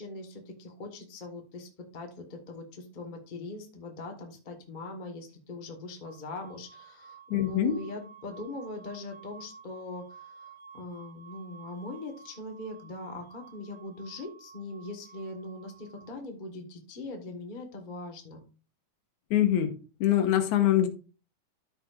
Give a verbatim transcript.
все-таки хочется вот испытать вот это вот чувство материнства, да, там стать мамой, если ты уже вышла замуж. Ну, Мгм. я подумываю даже о том, что, а, ну, а мой ли это человек, да, а как я буду жить с ним, если, ну, у нас никогда не будет детей, а для меня это важно. Мгм. Ну, на самом